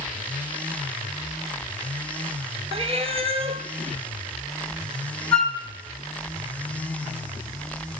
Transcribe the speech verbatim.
(no speech)